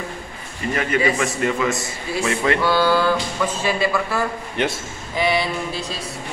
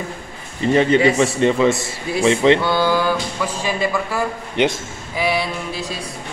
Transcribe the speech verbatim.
Ini dia yes. the first the first this, waypoint. Uh, position departure. Yes. And this is